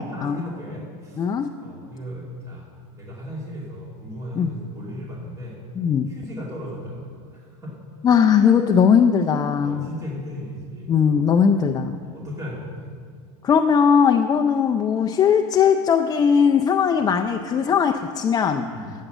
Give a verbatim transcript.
아. 어? 이거 자, 내가 화장실에서 운동하면서 볼일을 봤는데 음. 휴지가 떨어졌더라고. 아, 이것도 너무 힘들다. 진짜 힘든 일이지. 음, 너무 힘들다. 어떻게 할 건데? 그러면 이거는 뭐 실질적인 상황이 만약에 그 상황이 닥치면